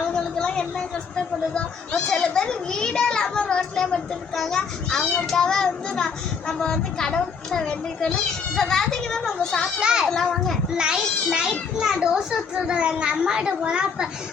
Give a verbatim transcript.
அவங்களுக்கெல்லாம் என்ன கஷ்டப்படுதோ சில பேர் வீடே இல்லாமல் ரோட்லேயே படுத்துருக்காங்க. அவங்களுக்காக வந்து நான் நம்ம வந்து கடவுள்கிட்ட வேண்டிக்கணும். இந்த நேரத்துக்கு தான் நம்ம சாப்பிடலாம். வாங்க நைட் நைட் நான் தோசை ஊற்றுறேன் எங்கள் அம்மாட்ட போனால் அப்போ